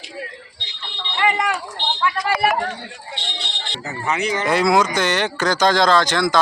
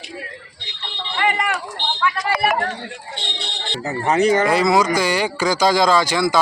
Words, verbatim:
এই মুহূর্তে ক্রেতা যারা আছেন